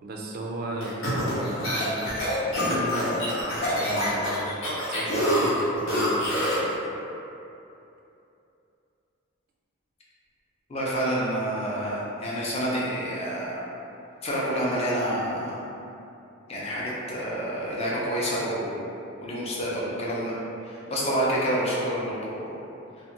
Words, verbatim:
pessoa والله فعلًا آه، يعني السنة دي آه، الفرق كلّها مليانة يعني حاجات آه، لعيبة كويسة و وليهم مستقبل والكلام ده، بس طبعًا كده، كده برشلونة برضه